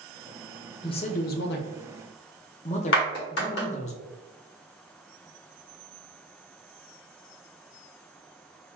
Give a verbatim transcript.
He said to his mother, "Mother, what are those?"